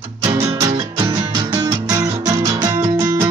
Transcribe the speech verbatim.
(no speech)